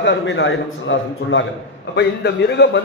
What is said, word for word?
அருமை நாயகம் ஸல்லல்லாஹு அலைஹி வஸல்லம் சொன்னாங்க. அப்ப இந்த மிருக